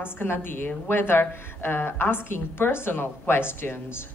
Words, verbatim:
Ask Nadir whether uh, asking personal questions